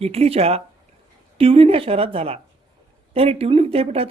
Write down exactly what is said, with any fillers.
इटलीच्या ट्युरिन या शहरात झाला. त्याने ट्युरिन विद्यापीठात